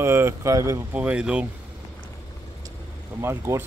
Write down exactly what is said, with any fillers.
Kaj bi povedal, ko imaš gor